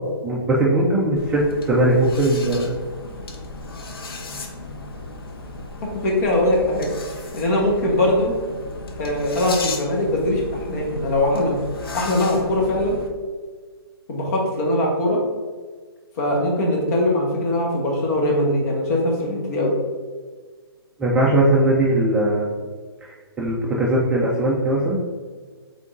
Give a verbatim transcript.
Masih mungkin bisa sebagai mungkin على فكرة أقول لك على حاجة إن أنا ممكن برضه آه، ألعب في الزمالك بس دي مش أحلامي أنا لو أحلم أحلم ألعب كورة فعلا وبخطط إن أنا ألعب كورة فممكن نتكلم عن فكرة إن أنا ألعب في برشلونة وريال مدريد يعني أنا شايف نفسي في الحتة دي أوي. ما ينفعش مثلا نادي ال- البوتاجازات للأسمنت مثلا.